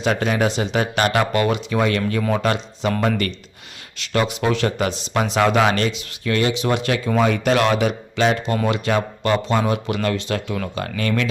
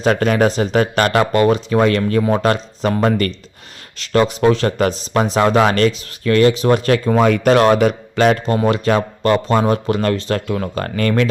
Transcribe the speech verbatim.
Trend असेल तर Tata powers किंवा एम जी मोटार संबंधित स्टॉक्स पाहू शकतात. पण सावधान, एक्स एक्सवरच्या किंवा इतर अदर प्लॅटफॉर्मवरच्या फोनवर पूर्ण विश्वास ठेवू नका. नेहमी